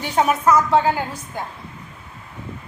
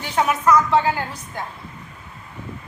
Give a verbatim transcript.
আমার ছাদ বাগানের উস্তা